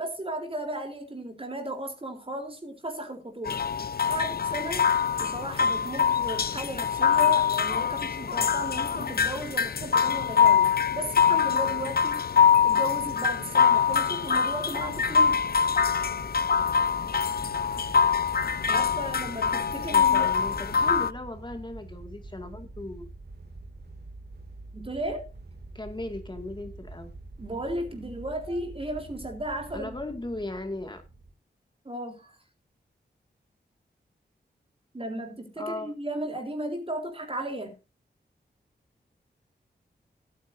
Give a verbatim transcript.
بس بعد كده بقى لقيت انه تمادى اصلا خالص واتفسخ الخطوبه. قعدت سنه بصراحه بتموت بحاله نفسيه، لان هي كانت مش متوقعه ان هي ممكن تتجوز ولا تحب تاني ولا تاني، بس الحمد لله دلوقتي اتجوزت بعد السنه ما خلصت، وهما دلوقتي معاها طفلين. عارفه لما تفتكر الحمد لله والله ان هي ما اتجوزتش. انا برضه بتقولي ايه؟ كملي كملي انت الاول. بقول لك دلوقتي هي مش مصدقه. عارفه انا برضو يعني اه لما بتفتكر الايام القديمه دي بتقعد تضحك عليها.